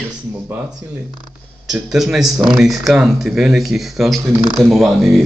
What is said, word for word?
Da smo bacili četrnaest onih kanti velikih kao što imate tamo vani.